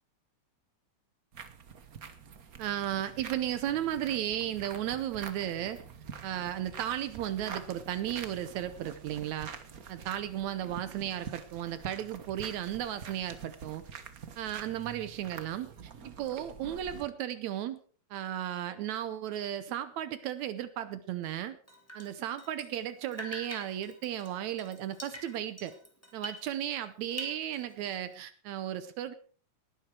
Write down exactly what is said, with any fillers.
ஆ இப்ப நீங்க சொன்ன மாதிரி இந்த உணவு வந்து அ அந்த தாளிப்பு வந்து அதுக்கு ஒரு தனி ஒரு சிறப்பு இருக்கு இல்லைங்களா? அ தாளிக்கும்போது அந்த வாசனையா இருக்கட்டும், அந்த கடுகு பொரியிற அந்த வாசனையா இருக்கட்டும், அ அந்த மாரி விஷயங்கள்லாம். இப்போ உங்கள பொறுத்தவரைக்கும், ஆ நான் ஒரு சாப்பாட்டுக்காக எதிர்பார்த்துட்டுருந்தேன். அந்த சாப்பாடு கிடைச்ச உடனேயே அத எடுத்து என் வாயில வ அந்த ஃபர்ஸ்ட்டு பைட்டு நான் வச்சோனே அப்படியே எனக்கு அ ஒரு சொர்க்